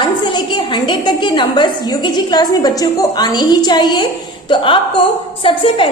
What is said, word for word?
One से लेके hundred तक के नंबर्स यूकेजी क्लास में बच्चों को आने ही चाहिए। तो आपको सबसे पहले